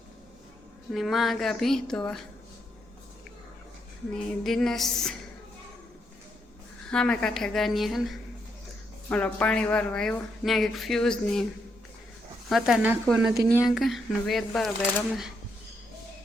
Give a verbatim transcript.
ને માં આગા ભીં ધોવા ને દિનેશ સામે કાંઠે ગાનીએ હે ને ઓલો પાણીવાળો આવ્યો ત્યાં કંઈક ફ્યુઝ ને હતા નાખવો નથી ત્યાં કાં ને વેદ બરાબર રમે